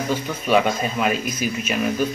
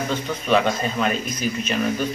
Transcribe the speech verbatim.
दोस्तों स्वागत है हमारे इस यूट्यूब चैनल में। दोस्तों